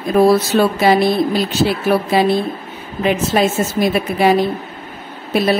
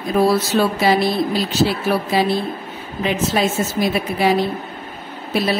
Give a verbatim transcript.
రోల్స్లోకి కానీ, మిల్క్ షేక్లోకి కానీ, bread slices మీదకి కానీ పిల్లలకి